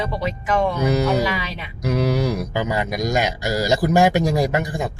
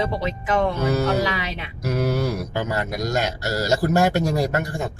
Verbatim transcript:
ปกไว้ก่อนออนไลน์น่ะอืมประมาณนั้นแหละเออแล้วคุณแม่เป็นยังไงบ้างคะ